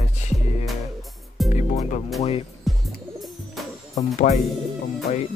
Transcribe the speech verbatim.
chia pibon và môi bầm bay bầm bay